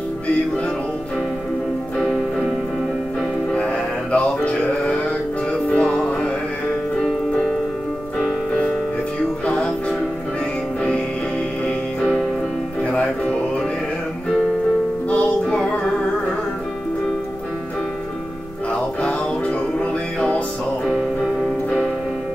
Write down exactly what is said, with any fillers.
be little and objectified. If you have to name me, can I put in a word? I'll bow totally awesome.